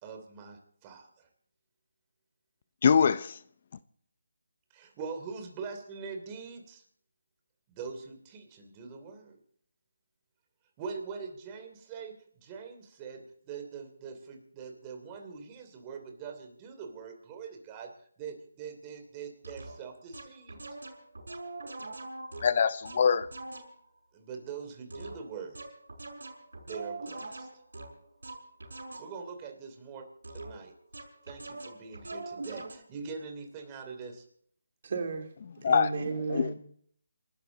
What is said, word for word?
of my Father. Doeth. Well, who's blessed in their deeds? Those who teach and do the word. What, what did James say? James said the, the, the, the, the one who hears the word but doesn't do the word, glory to God, they, they, they, they, they're self-deceived. Man, that's the word. But those who do the word, they are blessed. We're going to look at this more tonight. Thank you for being here today. You get anything out of this? Sir. Amen.